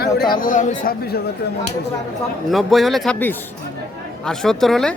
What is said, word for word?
নব্বই হলে ছাব্বিশ আর সত্তর হলে